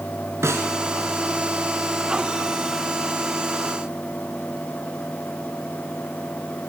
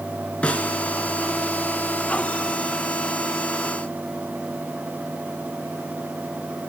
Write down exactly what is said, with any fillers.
(no speech)